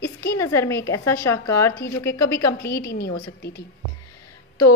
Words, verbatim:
इसकी नज़र में एक ऐसा शाहकार थी जो कि कभी कंप्लीट ही नहीं हो सकती थी। तो